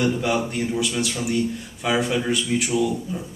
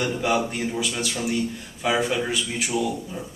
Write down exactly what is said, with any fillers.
About the endorsements from the Firefighters Mutual